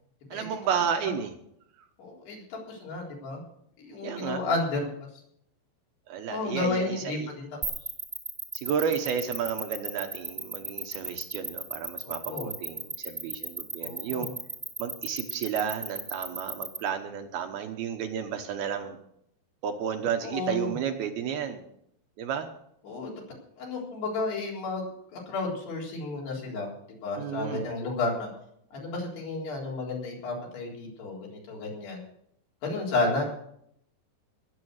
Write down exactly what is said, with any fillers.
Alam mo Depende kung pain, magkano. eh. Oo, eh, tapos na 'di ba? Yung Kaya nga. ginawa underpass. Wala, Oo, hanggang 'yan 'yan ngayon isa hindi pa din tapos. siguro isa 'yan sa mga maganda nating maging suhestiyon 'no, para mas Oo. mapabuti yung serbisyo ng gobyerno, yung Oo. mag-isip sila ng tama, magplano ng tama, hindi yung ganyan basta na lang popondohan, "Sige itayo mo Oo. na 'yan, puwede na 'yan." 'Di ba? Oo, dapat ano kumbaga, eh, mag-crowdsourcing muna sila 'di ba, sa Mm. ganyang lugar na, "Ano ba sa tingin niyo, anong maganda ipapatayo dito?" Ganito, ganyan. Gano'n sana.